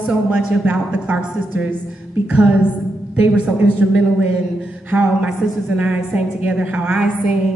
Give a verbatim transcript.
so much about the Clark sisters because they were so instrumental in how my sisters and I sang together, how I sang.